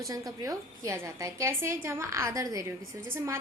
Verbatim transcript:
वचन का प्रयोग किया जाता है। कैसे? जब हम आदर दे रहे हो किसी को, जैसे